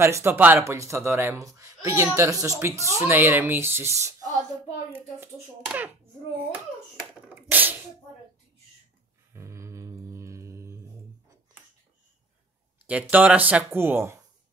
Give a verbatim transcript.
Ευχαριστώ πάρα πολύ, Θοδωρέ μου. Πήγαινε τώρα στο σπίτι σου να ηρεμήσεις. Άντε πάλι γιατί αυτός ο βρόμος δεν σε παρατήσει. Mm. Και τώρα σε ακούω.